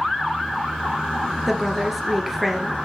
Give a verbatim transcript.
The brothers make friends.